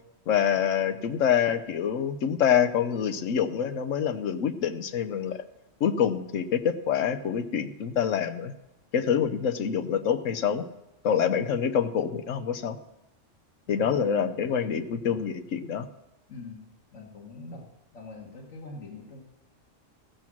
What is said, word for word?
Và chúng ta, kiểu, chúng ta con người sử dụng á, nó mới là người quyết định xem rằng là cuối cùng thì cái kết quả của cái chuyện chúng ta làm á, cái thứ mà chúng ta sử dụng là tốt hay xấu. Còn lại bản thân cái công cụ thì nó không có xấu. Thì đó là, là cái quan điểm của Trung về chuyện đó. Ừm, mình cũng đồng, đồng tình với cái quan điểm của Trung.